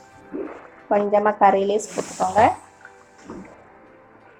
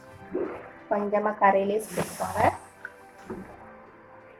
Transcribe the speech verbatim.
கொஞ்சமாக கறி லீவ்ஸ் போட்டுக்கோங்க.